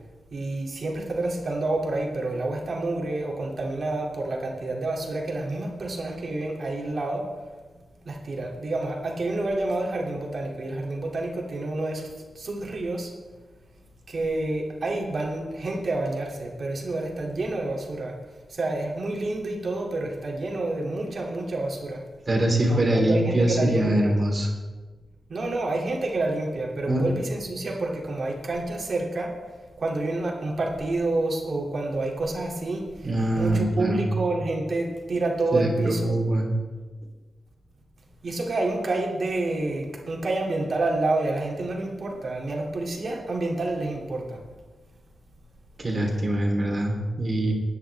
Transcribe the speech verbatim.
y siempre está transitando agua por ahí, pero el agua está mugre o contaminada por la cantidad de basura que las mismas personas que viven ahí al lado las tiran. Digamos, aquí hay un lugar llamado el Jardín Botánico, y el Jardín Botánico tiene uno de esos subríos que ahí van gente a bañarse, pero ese lugar está lleno de basura. O sea, es muy lindo y todo, pero está lleno de mucha, mucha basura. Claro, si fuera limpio sería hermoso. No, no, hay gente que la limpia, pero vuelve y se ensucia porque como hay canchas cerca, cuando hay una, un partido o cuando hay cosas así, ah, mucho público, claro. La gente tira todo al piso. Bueno. Y eso que hay un calle, de, un calle ambiental al lado y a la gente no le importa, ni a los policías ambientales les importa. Qué lástima, en verdad. Y